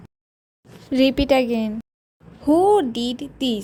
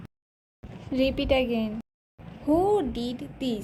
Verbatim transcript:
Repeat again. Who did this?